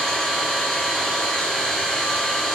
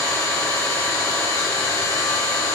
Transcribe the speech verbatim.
(no speech)